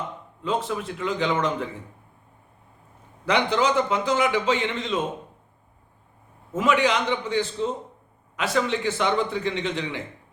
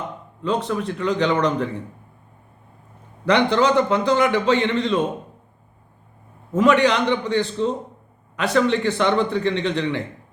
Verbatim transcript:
లోక్సభ సీట్లలో గెలవడం జరిగింది. దాని తర్వాత పంతొమ్మిది వందల డెబ్బై ఎనిమిదిలో ఉమ్మడి ఆంధ్రప్రదేశ్కు అసెంబ్లీకి సార్వత్రిక ఎన్నికలు జరిగినాయి.